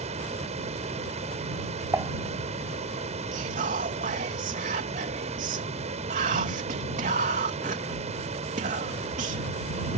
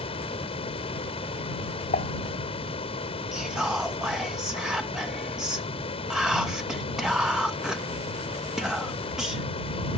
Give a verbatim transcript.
It always happens after dark. Don't